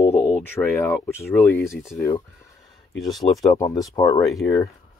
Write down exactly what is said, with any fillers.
pull the old tray out, which is really easy to do. You just lift up on this part right here,